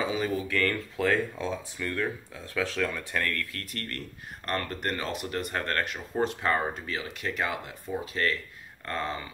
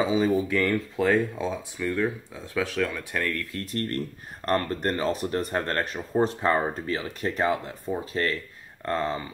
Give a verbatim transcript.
Not only will games play a lot smoother, especially on a ten eighty p T V, um, but then it also does have that extra horsepower to be able to kick out that four K um,